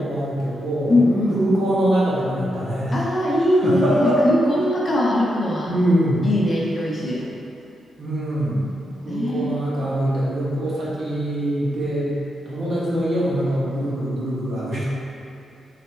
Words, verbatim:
うんうん。空港の中でもやったね。ああ、いいですね。空港の中を歩くのはうん。いいね、広いし。うん。空港のね中歩いたり、旅行先で友達の家の中をぐるぐるぐるぐる歩いたり。